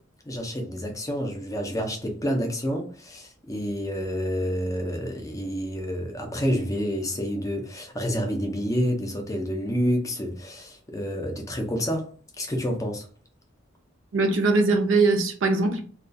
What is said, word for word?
J'achète des actions, je vais, je vais acheter plein d'actions et, euh, et, euh, après je vais essayer de réserver des billets, des hôtels de luxe, euh, des trucs comme ça. Qu'est-ce que tu en penses? Bah, tu vas réserver, euh, par exemple.